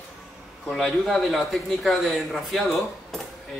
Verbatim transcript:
Con la ayuda de la técnica de enrafiado,